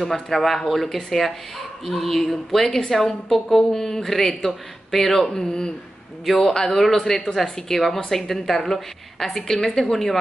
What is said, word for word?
más trabajo o lo que sea, y puede que sea un poco un reto, pero mmm, yo adoro los retos, así que vamos a intentarlo. Así que el mes de junio